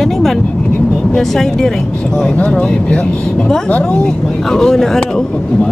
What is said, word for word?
Ano man? Nga side dire. Oh, naro. Ba? Naro. Oo, naara.